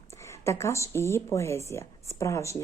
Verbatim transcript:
Така ж і її поезія, справжня,